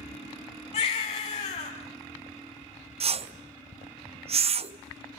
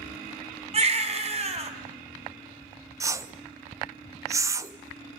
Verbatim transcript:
(no speech)